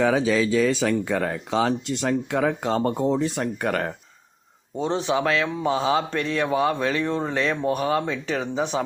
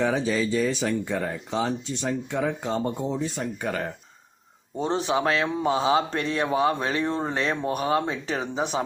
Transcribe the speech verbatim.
ஜெய ஜெயசங்கர காஞ்சி சங்கர காமகோடி சங்கர. ஒரு சமயம் மகா பெரியவா வெளியூரிலே முகாமிட்டிருந்த சமயம்